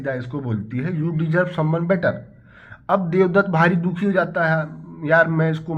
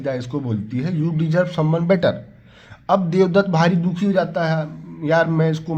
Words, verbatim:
इसको बोलती है यू डिजर्व समवन बेटर। अब देवदत्त भारी दुखी हो जाता है, यार मैं इसको